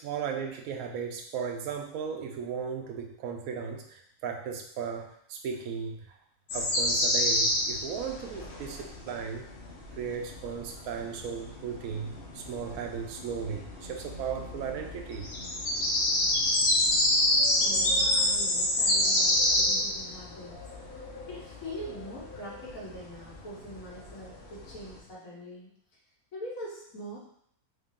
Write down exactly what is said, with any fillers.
Small identity habits, for example, if you want to be confident, practice for speaking up once a day. If you want to be disciplined, create once time so routine. Small habits slowly shapes a powerful identity. Yeah, I like the idea of identity habits. It feels more practical than uh, forcing myself to change suddenly. Maybe the small